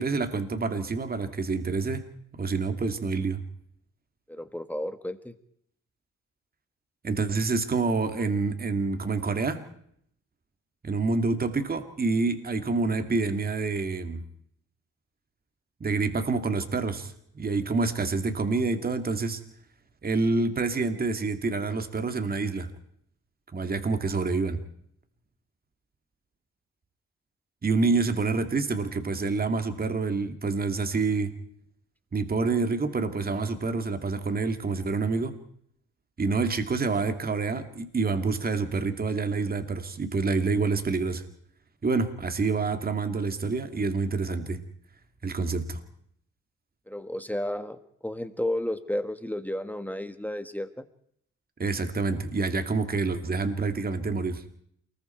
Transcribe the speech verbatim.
Se la cuento para encima para que se interese, o si no, pues no hay lío. Pero por favor, cuente. Entonces es como en, en, como en Corea, en un mundo utópico, y hay como una epidemia de, de gripa como con los perros, y hay como escasez de comida y todo, entonces el presidente decide tirar a los perros en una isla, como allá como que sobrevivan. Y un niño se pone re triste porque pues él ama a su perro, él pues no es así ni pobre ni rico, pero pues ama a su perro, se la pasa con él como si fuera un amigo. Y no, el chico se va de Corea y, y va en busca de su perrito allá en la isla de perros. Y pues la isla igual es peligrosa. Y bueno, así va tramando la historia y es muy interesante el concepto. Pero, o sea, cogen todos los perros y los llevan a una isla desierta. Exactamente. Y allá como que los dejan prácticamente morir.